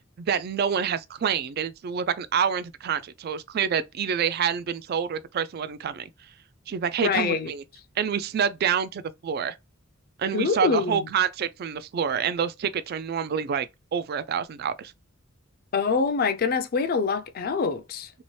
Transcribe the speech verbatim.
that no one has claimed. And it was like an hour into the concert, so it was clear that either they hadn't been told or the person wasn't coming. She's like, hey, right. come with me. And we snuck down to the floor. And we Ooh. saw the whole concert from the floor. And those tickets are normally like over a thousand dollars. Oh my goodness, way to luck out.